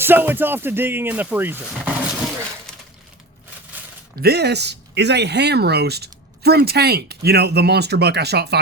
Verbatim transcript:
So it's off to digging in the freezer. This is a ham roast from Tank. You know, the monster buck I shot five